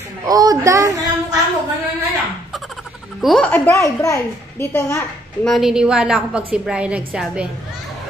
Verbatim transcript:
Oh, dah. Oh, ay, Bri, Bri. Dito nga. Maniniwala ako pag si Bri nagsabi.